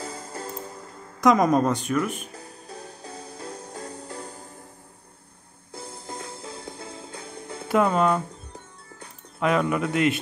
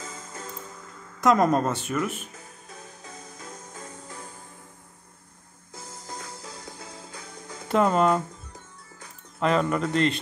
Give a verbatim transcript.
Tamam'a basıyoruz. Tamam. Ayarları değiştir.